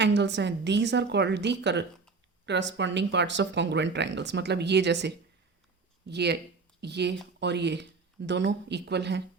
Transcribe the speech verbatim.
Angles हैं, these are called the corresponding parts of congruent triangles. मतलब ये जैसे ये ये और ये दोनों इक्वल हैं,